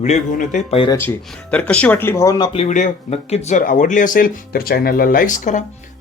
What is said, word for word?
Video घेऊन येते पायऱ्याची. तर कशी वाटली भावांनो आपली व्हिडिओ? नक्कीच जर आवडली असेल तर चॅनलला लाईक्स करा,